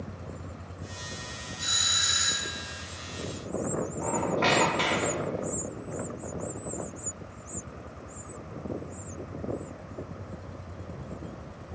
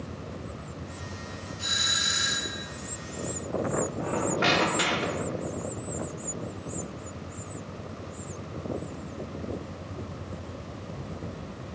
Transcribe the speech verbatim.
(no speech)